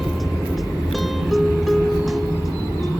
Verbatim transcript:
(no speech)